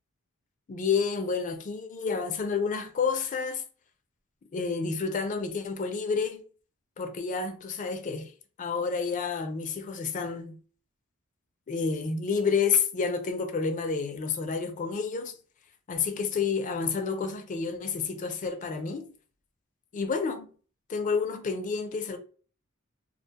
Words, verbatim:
Bien, bueno, aquí avanzando algunas cosas, eh, disfrutando mi tiempo libre, porque ya tú sabes que ahora ya mis hijos están eh, libres, ya no tengo problema de los horarios con ellos, así que estoy avanzando cosas que yo necesito hacer para mí. Y bueno, tengo algunos pendientes,